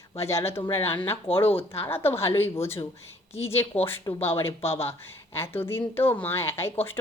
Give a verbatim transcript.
বা যারা তোমরা রান্না করো তারা তো ভালোই বোঝো কী যে কষ্ট, বাবারে বাবা। এতদিন তো মা একাই কষ্ট